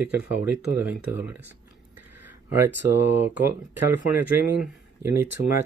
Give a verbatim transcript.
sticker favorito de veinte dólares. Alright, so California Dreaming, you need to match